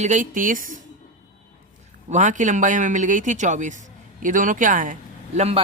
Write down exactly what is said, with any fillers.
मिल गई तीस, वहाँ की लंबाई हमें मिल गई थी चौबीस। ये दोनों क्या हैं? लंबाई।